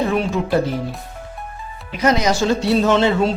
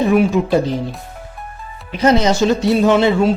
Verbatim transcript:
Room ট্যুরটা দিয়ে নিই। এখানে আসলে তিন ধরনের রুম